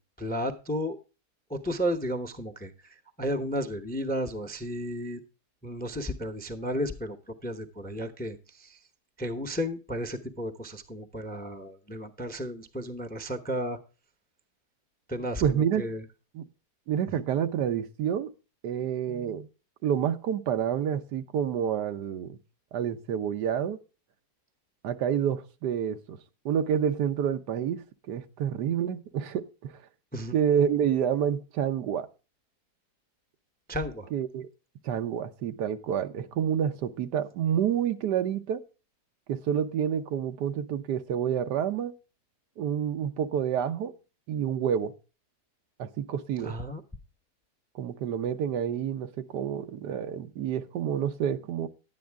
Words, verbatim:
plato, o tú sabes, digamos, como que hay algunas bebidas o así, no sé si tradicionales, pero propias de por allá que, que usen para ese tipo de cosas, como para levantarse después de una resaca tenaz, Pues como mira, que... mira que acá la tradición, eh, lo más comparable así como al, al encebollado, acá hay dos de esos. Uno que es del centro del país, que es terrible, que le llaman changua, Changua. que changua, así tal cual. Es como una sopita muy clarita que solo tiene como, ponte tú que cebolla rama, un, un poco de ajo y un huevo, así cocido. Ah, Como que lo meten ahí, no sé cómo, eh, y es como, no sé, es como